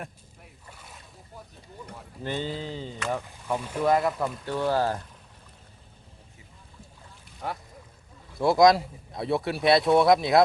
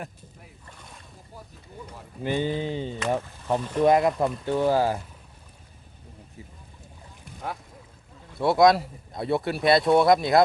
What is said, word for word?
นี่ครับถ่อมตัวครับถ่อมตัวโชว์ก่อนเอายกขึ้นแพโชว์ครับนี่ครับ